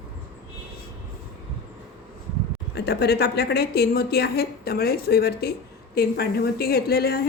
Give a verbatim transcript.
आता परत आपल्याकडे तीन मोती आहेत, त्यामुळे सुईवरती तीन पांढरे मोती घेतलेले आहेत.